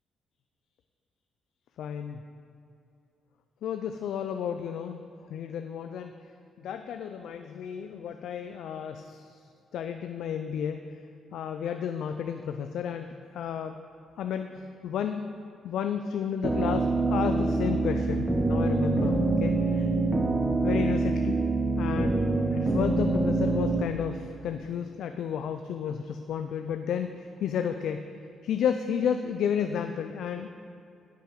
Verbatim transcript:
Fine. So this was all about, you know, needs and wants, and that kind of reminds me what I uh, studied in my M B A. Uh, we had this marketing professor, and uh, I mean, one one student in the class asked the same question. Now I remember, okay, very innocently, and at first the professor was kind of confused as to how to was respond to it, but then he said, okay, he just he just gave an example, and